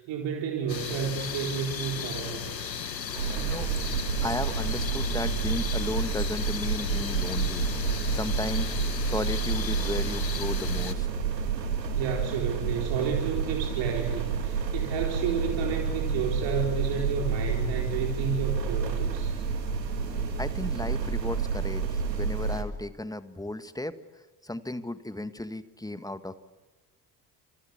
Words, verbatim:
You built in yourself stay with you forever. You know, I have understood that being alone doesn't mean being lonely. Sometimes solitude is where you grow the most. Yeah, absolutely. Solitude gives clarity. It helps you reconnect with yourself, reset your mind, and rethink your priorities. I think life rewards courage. Whenever I have taken a bold step, something good eventually came out of.